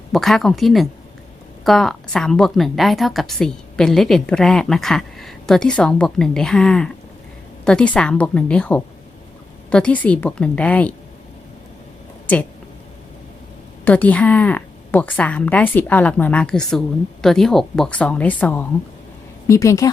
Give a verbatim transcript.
บวกค่าของที่หนึ่งก็สามบวกหนึ่งได้เท่ากับสี่เป็นเลขเด่นตัวแรกนะคะตัวที่สองบวกหนึ่งได้ห้าตัวที่สามบวกหนึ่งได้หกตัวที่สี่บวกหนึ่งได้เจ็ดตัวที่ห้าบวกสามได้สิบเอาหลักหน่วยมาคือศูนย์ตัวที่หกบวกสองได้สองมีเพียงแค่